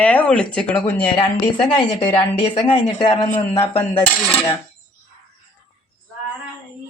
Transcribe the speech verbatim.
വിളിച്ചിക്കണു കുഞ്ഞെ. രണ്ടു ദിവസം കഴിഞ്ഞിട്ട് രണ്ടു ദിവസം കഴിഞ്ഞിട്ട് കാരണം നിന്നപ്പോ എന്താ ചെയ്യാ?